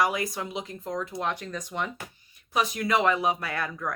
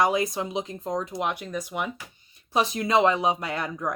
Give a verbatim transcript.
So I'm looking forward to watching this one. Plus, you know I love my Adam Driver.